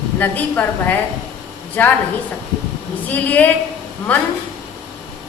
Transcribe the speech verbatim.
नदी पर वह जा नहीं सकती। इसीलिए मन